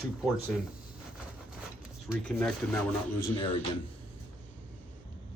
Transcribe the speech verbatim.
two ports in. It's reconnected, now we're not losing air again.